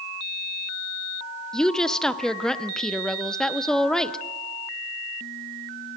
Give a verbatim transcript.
You just stop your gruntin', Peter Ruggles, that was all right.